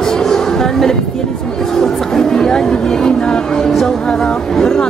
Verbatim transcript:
الملابس ديالي نتوما كتشوفوا التقليديه اللي هي كاينه جوهره بالرمل